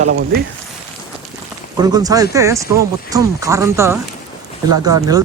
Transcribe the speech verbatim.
చాలా ఉంది. కొన్ని కొన్నిసార్లు అయితే స్నో మొత్తం కార్ అంతా ఇలాగా నిల